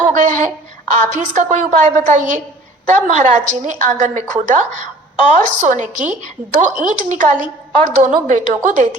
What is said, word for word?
हो गया है, आप ही इसका कोई उपाय बताइए। तब महाराज जी ने आंगन में खोदा और सोने की दो ईंट निकाली और दोनों बेटों को दे दी।